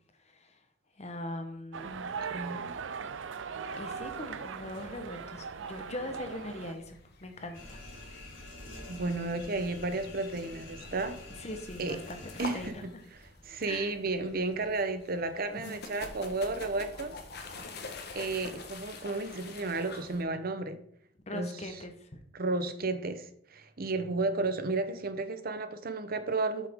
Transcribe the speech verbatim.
Um, y sí, con, con huevos revueltos. Yo, yo desayunaría eso, me encanta. Bueno, veo que hay varias proteínas, ¿está? Sí, sí, eh. bastante proteína. Sí, bien, bien cargadito. La carne desmechada con huevos revueltos. Eh, ¿cómo, ¿Cómo me dice que se llama el otro? Se me va el nombre. Rosquetes. Rosquetes. Y el jugo de corozo. Mira que siempre que he estado en la costa nunca he probado el jugo